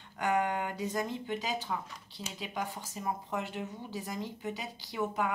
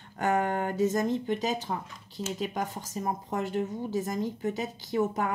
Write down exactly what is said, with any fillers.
Euh, des amis peut-être qui n'étaient pas forcément proches de vous, des amis peut-être qui auparavant